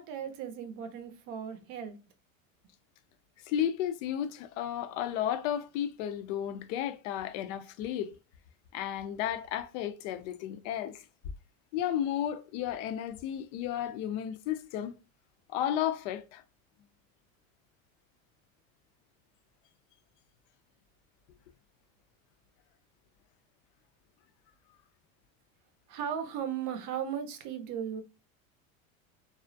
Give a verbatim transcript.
What else is important for health? Sleep is huge. Uh, a lot of people don't get uh, enough sleep, and that affects everything else. Your mood, your energy, your immune system, all of it. How hum, how much sleep do you